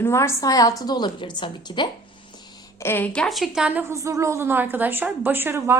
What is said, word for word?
Üniversite hayatı da olabilir tabii ki de. Ee, gerçekten de huzurlu olun arkadaşlar. Başarı var.